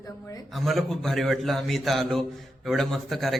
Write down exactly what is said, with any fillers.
त्यामुळे आम्हाला खूप भारी वाटलं. आम्ही इथं आलो, एवढा मस्त कार्यक्रम